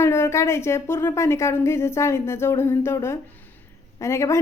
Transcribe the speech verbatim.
भांड्यावर काढायचे, पूर्ण पाणी काढून घ्यायचं चाळीतनं जेवढं होईल तेवढं. आणि एका